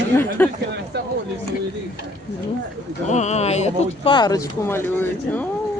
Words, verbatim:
А, я тут парочку малюю.